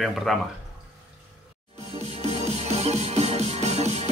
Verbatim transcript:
yang pertama.